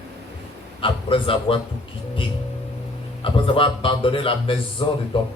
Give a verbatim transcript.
après avoir tout quitté, après avoir abandonné la maison de ton